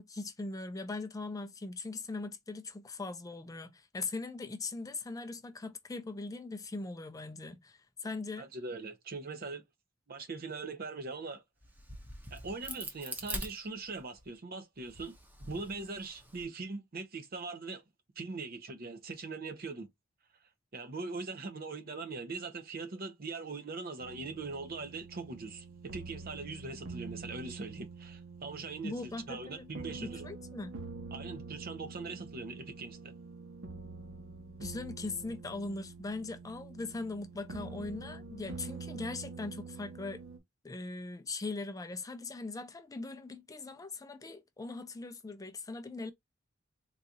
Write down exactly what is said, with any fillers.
Hiç bilmiyorum ya, bence tamamen film. Çünkü sinematikleri çok fazla oluyor. Ya senin de içinde senaryosuna katkı yapabildiğin bir film oluyor bence. Sence? Bence de öyle. Çünkü mesela başka bir filme örnek vermeyeceğim ama ya oynamıyorsun yani. Sadece şunu şuraya bas diyorsun. Bas diyorsun. Buna benzer bir film Netflix'te vardı ve film diye geçiyordu yani. Seçimlerini yapıyordun. Yani bu o yüzden ben buna oyun demem yani. Bir de zaten fiyatı da diğer oyunlara nazaran yeni bir oyun olduğu halde çok ucuz. Epic Games hala yüz liraya satılıyor mesela, öyle söyleyeyim. Ama şu an yeni Bu nesil çıkan oyunlar bin beş yüz bahsettiğin lira. Detroit mi? Aynen, Detroit şu an doksan liraya satılıyor Epic Games'te. Güzel mi? Kesinlikle alınır. Bence al ve sen de mutlaka oyna. Ya çünkü gerçekten çok farklı e, şeyleri var. Ya sadece hani zaten bir bölüm bittiği zaman sana bir, onu hatırlıyorsundur belki, sana bir